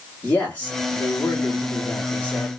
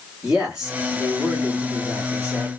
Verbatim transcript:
Yes, they were able to do that. They said